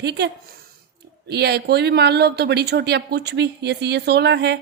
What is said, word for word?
ठीक है। ये कोई भी मान लो, अब तो बड़ी छोटी, अब कुछ भी, ये ये सोलह है